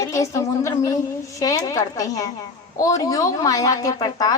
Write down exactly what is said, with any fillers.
के समुद्र में शयन करते हैं और योग माया के प्रताप